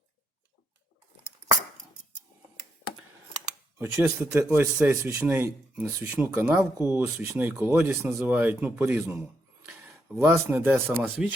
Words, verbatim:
Очистити ось цей свічний, свічну канавку, свічний колодязь називають, ну по-різному. Власне, де сама свічка?